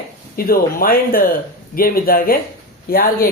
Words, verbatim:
ಇದು mind game ಇದ್ದಾಗೆ. ಯಾರಿಗೆ